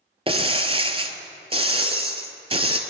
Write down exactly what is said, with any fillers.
(no speech)